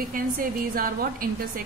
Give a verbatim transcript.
We can say these are what? Intersections.